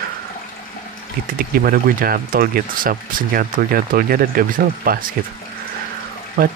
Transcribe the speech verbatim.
di titik dimana gue nyantol gitu, sinyal nyantolnya dan gak bisa lepas gitu. What